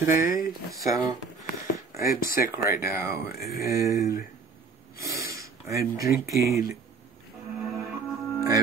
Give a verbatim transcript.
today, so I'm sick right now, and I'm drinking